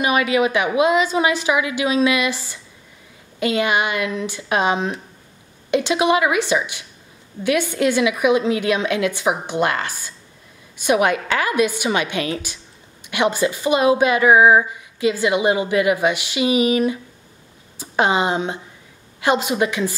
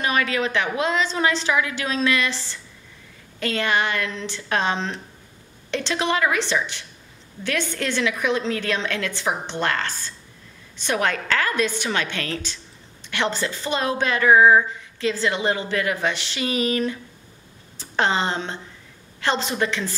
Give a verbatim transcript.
No idea what that was when I started doing this, and um, it took a lot of research. This is an acrylic medium and it's for glass. So I add this to my paint, helps it flow better, gives it a little bit of a sheen, um, helps with the consistency.